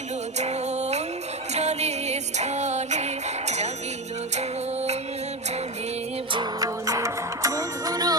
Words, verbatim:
জলে স্থলে জাগিল দোল বনে বনে মধুর